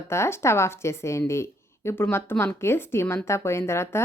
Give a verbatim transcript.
తర్వాత stove off చేసేయండి. ఇప్పుడు మొత్తం మనకి స్టీమ్ అంతా పోయిన తర్వాత